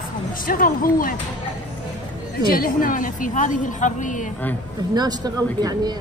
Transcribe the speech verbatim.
اشتغل هو، اجى لهنا في هذه الحريه. هنا اشتغل يعني